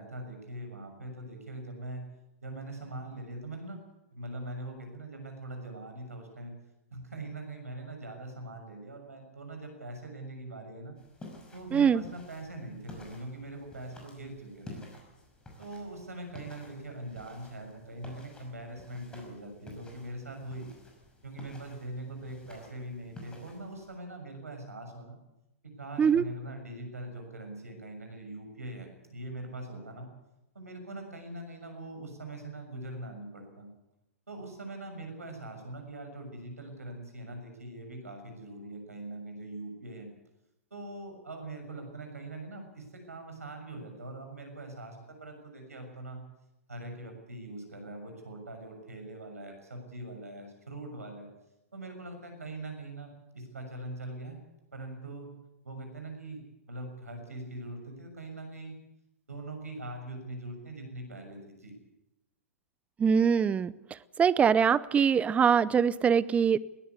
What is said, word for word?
था देखिए वहाँ पे तो देखिए जब मैं जब मैंने सामान ले लिया तो मैंने ना मतलब मैंने वो कहते हैं ना जब मैं थोड़ा जवान ही था उस टाइम तो कहीं न कहीं मैंने ना ज़्यादा सामान ले लिया और मैं तो ना जब पैसे देने की बारी आई ना, तो मेरे हुँ, पास ना पैसे नहीं थे देखिए क्योंकि मेरे वो पैसे वो गिर चुके थे। तो उस समय कहीं न कहीं देखिए अनजान शहर में कहीं न कहीं एम्बैरेसमेंट भी हो जाती है, क्योंकि मेरे साथ हुई। क्योंकि मेरे पास देने को तो एक पैसे भी नहीं थे और ना उस समय ना मेरे को एहसास हुआ कि काश हुँ, हुँ। मेरे ना डिजिटल जो करेंसी है कहीं न कहीं यूपीआई है, ये मेरे पास होता ना, तो मेरे को ना कहीं न कहीं ना वो उस समय से ना गुज़रना नहीं पड़ता। तो उस समय ना मेरे को एहसास हुआ ना कि यार जो डिजिटल करेंसी है ना देखिए ये भी काफ़ी ज़रूरी है कहीं न कहीं जो यूपीआई है। तो अब मेरे को लगता है ना कहीं न कहीं ना इससे काम आसान भी हो जाता है और अब मेरे को एहसास होता है, परंतु देखिए अब तो ना हर एक व्यक्ति यूज़ कर रहा है। वो छोटा जो ठेले वाला है, सब्ज़ी वाला है, फ्रूट वाला है। तो मेरे को लगता है कहीं न कहीं ना इसका चलन चल गया है। परंतु वो कहते हैं ना कि मतलब हर चीज़ की ज़रूरत होती है, तो कहीं न कहीं दोनों की आज भी उतनी ज़रूरत है जितनी पहले थी। जी। हुँ, सही कह रहे हैं आप कि हाँ, जब इस तरह की